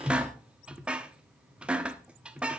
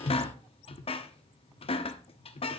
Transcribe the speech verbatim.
(no speech)